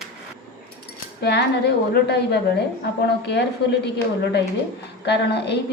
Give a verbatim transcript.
ପ୍ୟାନରେ ଓଲଟାଇବା ବେଳେ ଆପଣ କେୟାରଫୁଲି ଟିକେ ଓଲଟାଇବେ, କାରଣ ଏଇ